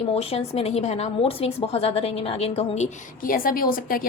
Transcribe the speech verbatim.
Emotions में नहीं बहना, मूड स्विंग्स बहुत ज़्यादा रहेंगे। मैं अगेन कहूँगी कि ऐसा भी हो सकता है कि